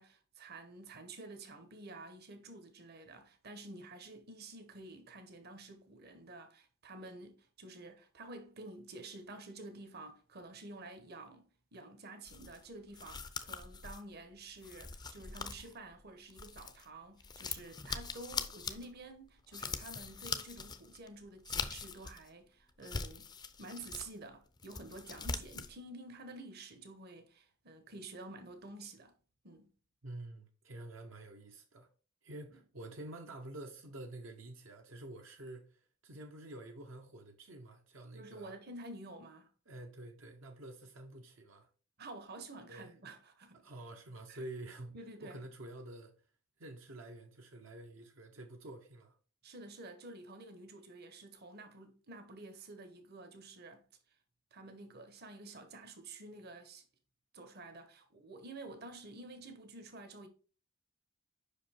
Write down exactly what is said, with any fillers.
残残缺的墙壁啊，一些柱子之类的，但是你还是依稀可以看见当时古人的，他们就是他会跟你解释，当时这个地方可能是用来养养家禽的，这个地方可能当年是就是他们吃饭或者是一个澡堂，就是他都我觉得那边就是他们对这种古建筑的解释都还呃蛮仔细的，有很多讲解，你听一听它的历史就会呃可以学到蛮多东西的。嗯嗯，听上去还蛮有意思的。因为我对曼达布勒斯的那个理解啊，其实我是之前不是有一部很火的剧嘛，叫那就是我的个，天才女友吗？哎，对对，那不勒斯三部曲嘛。啊，我好喜欢看对，哦，是吗？所以对对对，我可能主要的认知来源就是来源于这个这部作品了。是的，是的，就里头那个女主角也是从那不那不列斯的一个就是他们那个像一个小家属区那个走出来的。我因为我当时因为这部剧出来之后，